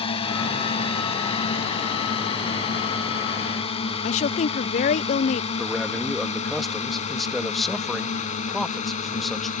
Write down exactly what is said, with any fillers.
I shall think her very ill-natured. The revenue of the customs, instead of suffering profits from such